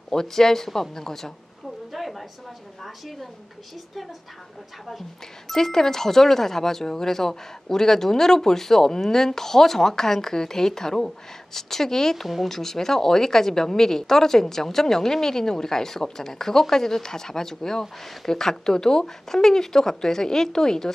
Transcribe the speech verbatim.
어찌할 수가 없는 거죠. 원장님 말씀하신 라식은 그 시스템에서 다 그걸 잡아줘요? 음, 시스템은 저절로 다 잡아줘요. 그래서 우리가 눈으로 볼 수 없는 더 정확한 그 데이터로 시축이 동공 중심에서 어디까지 몇 미리 떨어져 있는지 영 점 영일 밀리미터는 우리가 알 수가 없잖아요. 그것까지도 다 잡아주고요. 그 각도도 삼백육십 도 각도에서 일 도, 이 도,